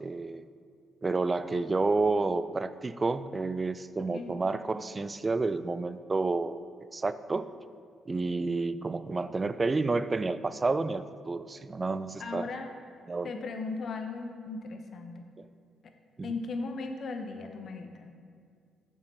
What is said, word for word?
eh, pero la que yo practico es como tomar conciencia del momento exacto y como que mantenerte ahí, no irte ni al pasado ni al futuro, sino nada más estar Ahora te ahora. pregunto algo interesante. ¿En qué momento del día tú meditas?